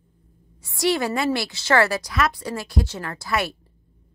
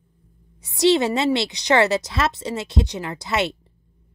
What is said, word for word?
Stephen then makes sure the taps in the kitchen are tight.